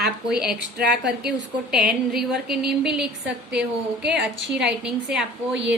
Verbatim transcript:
आप कोई एक्स्ट्रा करके उसको टेन रिवर के नेम भी लिख सकते हो। ओके, अच्छी राइटिंग से आपको ये